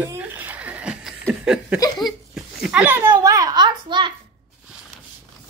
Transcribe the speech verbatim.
I don't know why. Art's laughing.